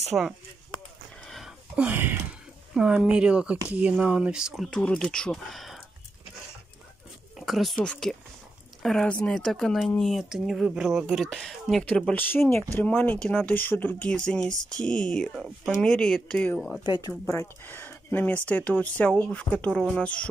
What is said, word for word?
Ой, а, мерила какие на, на физкультуру, да что. Кроссовки разные, так она не это не выбрала, говорит, некоторые большие, некоторые маленькие, надо еще другие занести, и померяет и опять убрать на место. Это вот вся обувь, которая у нас еще